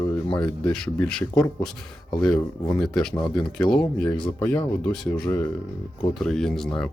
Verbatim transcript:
Мають дещо більший корпус, але вони теж на один кілоом, я їх запаяв, досі вже котрий, я не знаю,